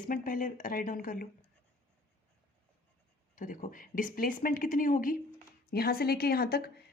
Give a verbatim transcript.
Displacement पहले write down कर लो। तो देखो डिस्प्लेसमेंट कितनी होगी, यहाँ से लेके यहाँ तक